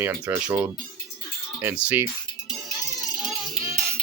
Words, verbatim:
on Threshold and Seif.